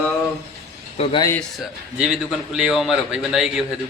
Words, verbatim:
તો ગાઈસ જેવી દુકાન ખુલી એવો અમારો ભાઈબંધ આવી ગયો છે.